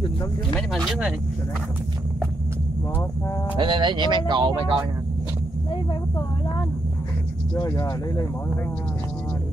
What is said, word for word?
Nhìn đâu chứ. Mấy chụp hình trước đi. Một, hai. Đây đây đây nhảy mấy cồ mày coi nè. Đi mày có cười lên. Rồi giờ đi đi mọi người.